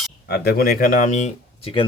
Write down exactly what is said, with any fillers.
আর দেখুন এখানে আমি চিকেন